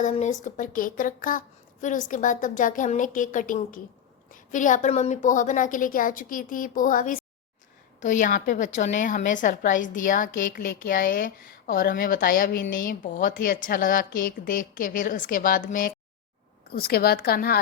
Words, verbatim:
हमने उसके ऊपर केक रखा, फिर उसके बाद तब जाके हमने केक कटिंग की। फिर यहाँ पर मम्मी पोहा बना के लेके आ चुकी थी, पोहा भी। तो यहाँ पे बच्चों ने हमें सरप्राइज़ दिया, केक लेके आए और हमें बताया भी नहीं। बहुत ही अच्छा लगा केक देख के। फिर उसके बाद में उसके बाद कान्हा